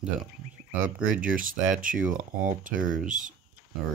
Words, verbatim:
No. Upgrade your statue altars